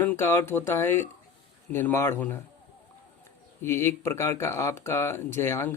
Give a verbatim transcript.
जनन का अर्थ होता है निर्माण होना। ये एक प्रकार का आपका जयांग